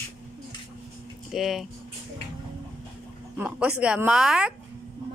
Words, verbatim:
Okay. Kus ga, Mark?